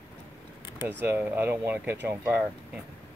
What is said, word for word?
because uh, I don't want to catch on fire.